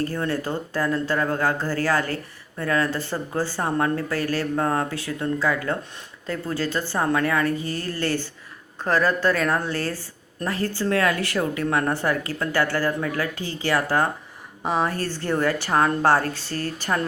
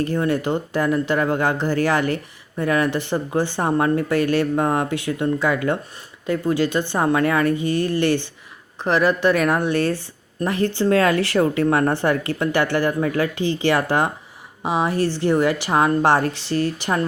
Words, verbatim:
घेऊन येतो. त्यानंतर बघा घरी आले. घरी आल्यानंतर सगळं सामान मी पहिले पिशवीतून काढलं. ते पूजेचंच सामान आहे. आणि ही लेस खरं तर आहे ना, लेस नाहीच मिळाली शेवटी मनासारखी, पण त्यातल्या त्यात म्हटलं ठीक आहे आता हीच घेऊया. छान बारीकशी छान